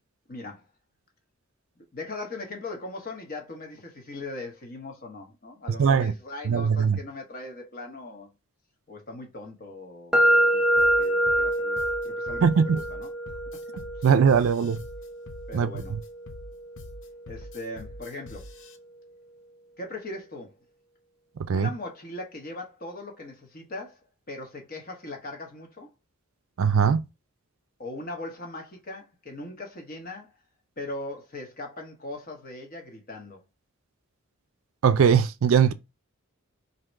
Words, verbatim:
Mira, deja darte un ejemplo de cómo son y ya tú me dices si sí le seguimos o no, ¿no? A lo Está mejor bien. dices, ay, Dale, no, sabes dale. que no me atrae de plano o, o está muy tonto o, y esto que, de qué va a servir, pero pues a lo mejor te gusta, ¿no? Dale, dale, dale. Pero no hay bueno, problema. Este, por ejemplo, ¿qué prefieres tú? Ok. ¿Una mochila que lleva todo lo que necesitas, pero se queja si la cargas mucho? Ajá. ¿O una bolsa mágica que nunca se llena, pero se escapan cosas de ella gritando? Ok, ya ent-